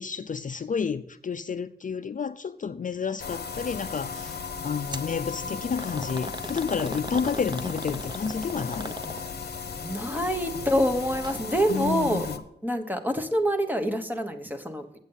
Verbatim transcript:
一種としてすごい普及してるっていうよりは、ちょっと珍しかったり、なんか、あの、名物的な感じ。普段から一般家庭でも食べてるって感じではない。ないと思います。でうも、ん。なんか私の周りではいらっしゃらないんですよ。その